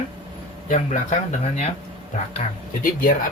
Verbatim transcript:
yang belakang dengan yang belakang. Jadi biar